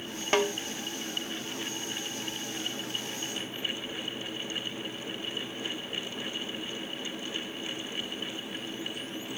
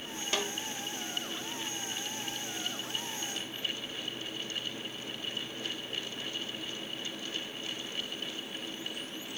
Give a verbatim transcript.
(no speech)